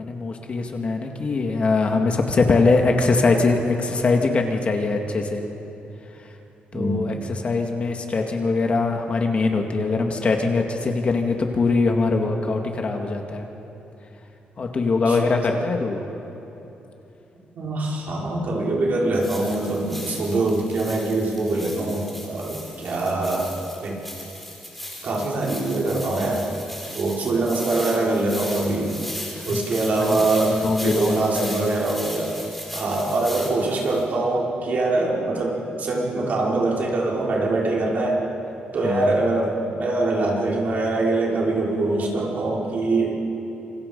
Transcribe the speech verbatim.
मैंने मोस्टली ये सुना है ना कि अ, हमें सबसे पहले एक्सरसाइज एक्सरसाइज ही करनी चाहिए अच्छे से। तो एक्सरसाइज में स्ट्रेचिंग वगैरह हमारी मेन होती है। अगर हम स्ट्रेचिंग अच्छे से नहीं करेंगे तो पूरी हमारा वर्कआउट ही ख़राब हो जाता है। और तू योगा वगैरह करता है तो? हाँ, कभी कभी कर लेता हूँ। मतलब सुबह उठ के मैं एटलीस्ट वो कर लेता हूँ। अ, क्या like, काफी सारी चीजें करता हूँ यार। वो सूर्य नमस्कार वगैरह कर लेता हूँ अभी। उसके अलावा योगासन वगैरह हो गया। हाँ, और अगर कोशिश करता हूँ कि यार मतलब सिर्फ मैं काम तो घर से ही कर रहा हूँ, बैठे बैठे ही करना है। तो यार हाँ। अ, मैं रिलैक्सेशन वगैरह के लिए कभी कभी कोशिश करता हूँ कि